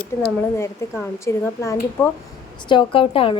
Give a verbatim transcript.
നമ്മൾ നേരത്തെ കാണിച്ചിരുന്ന പ്ലാന്റ് ഇപ്പോൾ സ്റ്റോക്ക് ഔട്ടാണ്.